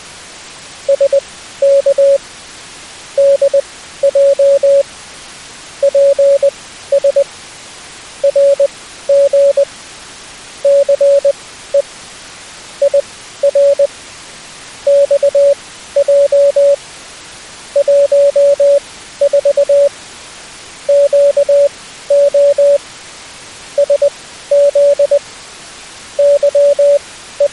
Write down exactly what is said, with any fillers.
(no speech)